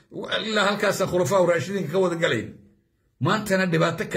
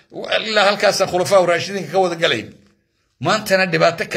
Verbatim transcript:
ilaa halkaas khulafaa raashidiinka ka wada galeen maantana dhibaato